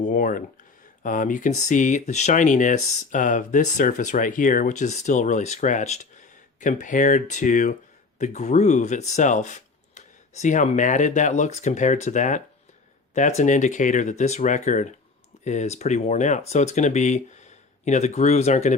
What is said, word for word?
worn. Um, you can see the shininess of this surface right here, which is still really scratched, compared to the groove itself. See how matted that looks compared to that? That's an indicator that this record is pretty worn out. So it's going to be, you know, the grooves aren't going to